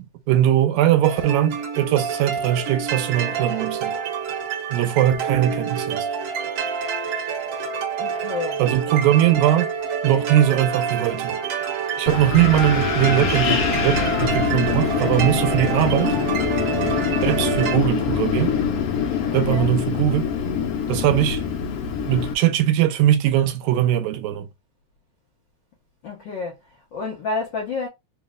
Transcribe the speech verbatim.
Wenn du eine Woche lang etwas Zeit reinsteckst, hast du noch eine Website, wenn du vorher keine Kenntnisse hast. Okay. Also Programmieren war noch nie so einfach wie heute. Ich habe noch nie mal 'ne 'ne Webentwick Webentwicklung gemacht, aber musste für die Arbeit Apps für Google programmieren, Webanwendung für Google. Das habe ich mit ChatGPT hat für mich die ganze Programmierarbeit übernommen. Okay. Und war das bei dir